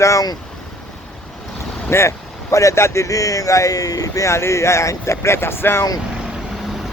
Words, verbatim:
Então, né? Variedade de língua, e vem ali a interpretação.